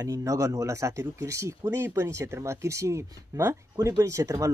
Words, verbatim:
अनि नगर्नु होला साथीहरु। कृषि कुनै पनि क्षेत्रमा कृषिमा कुनै पनि क्षेत्रमा